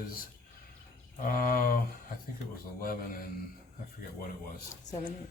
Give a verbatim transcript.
Uh, I think it was eleven and I forget what it was. Seven.